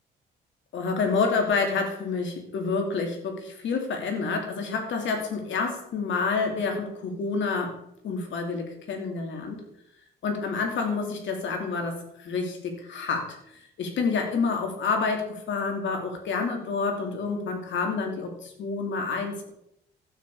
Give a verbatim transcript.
Oh, Remote-Arbeit hat für mich wirklich, wirklich viel verändert. Also, ich habe das ja zum ersten Mal während Corona unfreiwillig kennengelernt. Und am Anfang, muss ich dir sagen, war das richtig hart. Ich bin ja immer auf Arbeit gefahren, war auch gerne dort und irgendwann kam dann die Option, mal eins